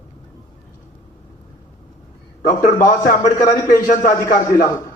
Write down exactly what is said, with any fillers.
Doctor Babasaheb आंबेडकरांनी पेन्शनचा अधिकार दिला होता.